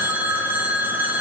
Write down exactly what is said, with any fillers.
(no speech)